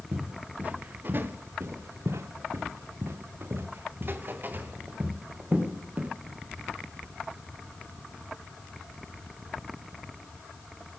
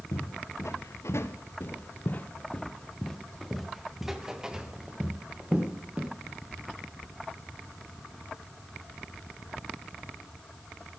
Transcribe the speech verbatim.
(no speech)